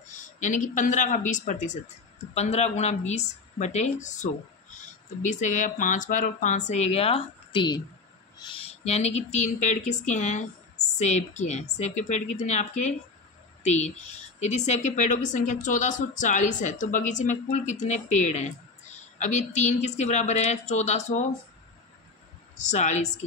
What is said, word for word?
यानी कि पंद्रह का बीस प्रतिशत, तो पंद्रह गुणा बीस बटे सौ, तो बीस से गया पाँच बार और पाँच से ये गया तीन, यानी कि तीन पेड़ किसके हैं, सेब के हैं। सेब के पेड़ कितने आपके, तीन। यदि सेब के पेड़ों की संख्या चौदह सौ चालीस है तो बगीचे में कुल कितने पेड़ हैं। अब ये तीन किसके बराबर है, चौदह सौ चालीस के।